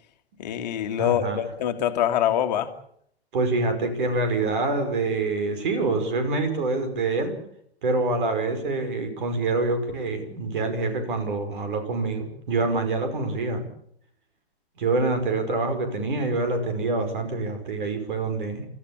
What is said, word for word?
Y luego luego Ajá. te metió a trabajar a Boba. Pues fíjate que en realidad eh, sí, o sea, es mérito de, de él, pero a la vez eh, considero yo que ya el jefe cuando habló conmigo, yo además ya lo conocía. Yo en el anterior trabajo que tenía, yo ya lo atendía bastante, fíjate, y ahí fue donde